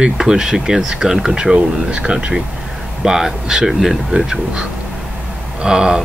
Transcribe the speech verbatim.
big push against gun control in this country by certain individuals. Uh,